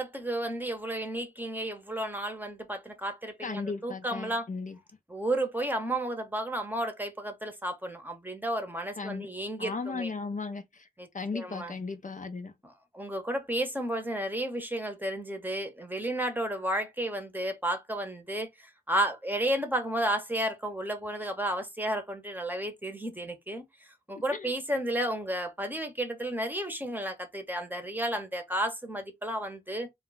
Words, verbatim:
த்துக்கு வந்து எவ்வளோ எண்ணியிருக்கீங்க? எவ்வளோ நாள் வந்து பார்த்தீங்கன்னா காத்திருப்பீங்க. அந்த கண்டிப்பா, தூக்கம்லாம் கண்டிப்பா. ஊரு போய் அம்மா முகத்த பார்க்கணும், அம்மாவோட கை பக்கத்துல சாப்பிடணும். அப்படின்னு தான் ஒரு மனசு வந்து கண்டி ஏங்கியிருக்குமே. ஆமாங்க, ஆமாங்க. கண்டிப்பா, நிச்சயமா. கண்டிப்பா. அதுதான். உங்க கூட பேசும்பொழுது நெறைய விஷயங்கள் தெரிஞ்சது. வெளிநாட்டோட வாழ்க்கை வந்து பார்க்க வந்து ஆ இடையேருந்து பார்க்கும்போது ஆசையா இருக்கும். உள்ள போனதுக்கு அப்புறம் அவஸ்தையா இருக்கும்ன்ட்டு நல்லாவே தெரியுது எனக்கு. உங்க கூட பேசுனதுல, உங்க பதிவ கேட்டதுல நெறைய விஷயங்கள் நான் கத்துக்கிட்டேன். அந்த ரியால் அந்த காசு மதிப்பெல்லாம் வந்து